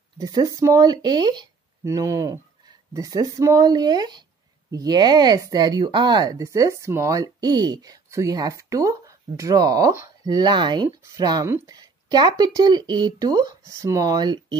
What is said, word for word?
This is small a? No. This is small a? Yes, there you are. This is small a. So you have to draw line from capital A to small a.